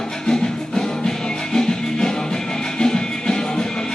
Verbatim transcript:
(no speech)